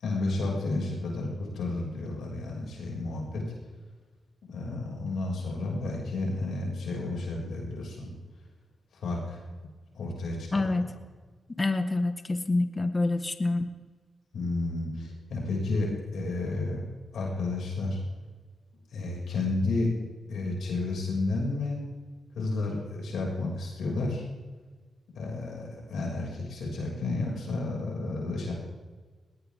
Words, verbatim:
Yani beş altı yaşa kadar kurtarır diyorlar yani şey muhabbet. Ee, ondan sonra belki hani şey oluşabilir diyorsun. Fark ortaya çıkar. Evet. Evet evet kesinlikle böyle düşünüyorum. Hmm. Ya peki e, arkadaşlar e, kendi e, çevresinden mi kızlar şey yapmak istiyorlar? E, Yani erkek seçerken yoksa dışa.